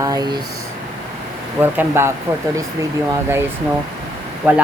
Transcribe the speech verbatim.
Guys, welcome back for today's video mga guys, no. Wala